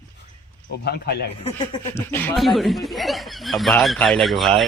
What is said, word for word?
वो भांग खा लगे अब भांग खाए लगे भाई